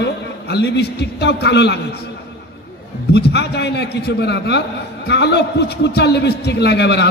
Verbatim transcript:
আর লিপস্টিকটাও কালো লাগাচ্ছে, বুঝা যায় না কিছু বেরাদার, কালো কুচকুচা লিপস্টিক লাগায় বেরাদার।